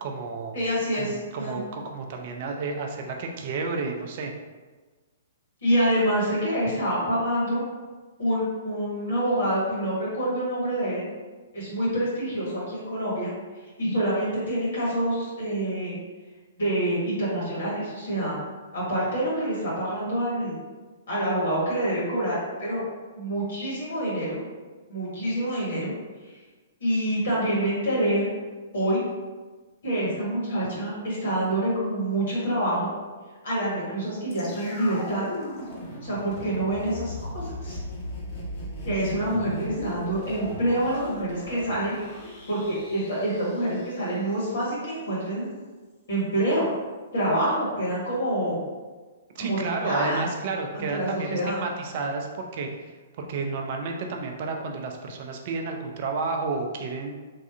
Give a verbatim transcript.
como, Sí, así como, es. como, co- como también a- eh, hacerla que quiebre, no sé. Y además de que estaba pagando un, un abogado que no recuerdo el nombre de él, es muy prestigioso aquí en Colombia y solamente tiene casos eh, de internacionales. O sea, aparte de lo que le está pagando al, al abogado que le debe cobrar, pero muchísimo dinero, muchísimo dinero. Y también me enteré hoy que esta muchacha está dándole como mucho trabajo a las reclusas que ya están en libertad. O sea, ¿por qué no ven esas cosas? Que es una mujer que le está dando empleo a las mujeres que salen, porque esta- estas mujeres que salen no es fácil que encuentren empleo, trabajo, quedan como, Sí, como si claro, nada además, claro, ante quedan la también sociedad. estigmatizadas porque, porque normalmente también para cuando las personas piden algún trabajo o quieren